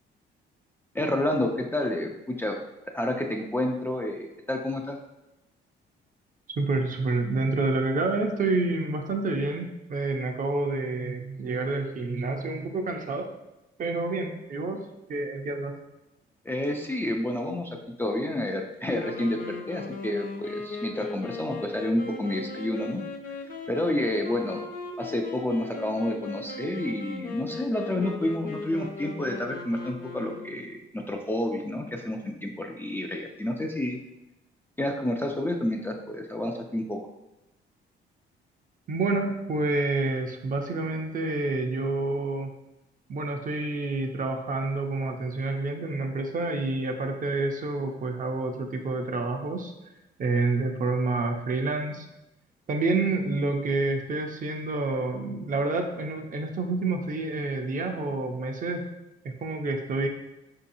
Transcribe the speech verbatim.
Eh, Rolando, ¿qué tal? Eh, pucha, ahora que te encuentro, eh, ¿qué tal? ¿Cómo estás? Súper, súper. Dentro de lo que cabe estoy bastante bien. Eh, me acabo de llegar del gimnasio un poco cansado, pero bien. ¿Y vos? ¿Qué, en qué andas? Eh, sí, bueno, vamos aquí todo bien. eh, recién desperté, así que pues mientras conversamos pues haré un poco mi desayuno, ¿no? Pero oye, bueno, hace poco nos acabamos de conocer y no sé, la otra vez no tuvimos, no tuvimos tiempo de tal vez conversar un poco lo que, nuestros hobbies, ¿no? ¿Qué hacemos en tiempo libre y así? No sé si quieras conversar sobre eso mientras pues avanza aquí un poco. Bueno, pues básicamente yo, bueno, estoy trabajando como atención al cliente en una empresa y aparte de eso, pues hago otro tipo de trabajos eh, de forma freelance. También lo que estoy haciendo, la verdad, en, en estos últimos di- eh, días o meses, es como que estoy